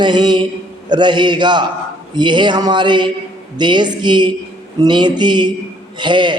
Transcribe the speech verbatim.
नहीं रहेगा। यह हमारे देश की नीति है।